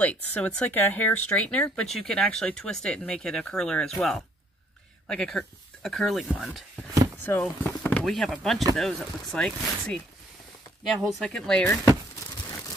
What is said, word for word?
plates. So it's like a hair straightener, but you can actually twist it and make it a curler as well. Like a, cur a curling wand. So we have a bunch of those, it looks like. Let's see. Yeah, whole second layer.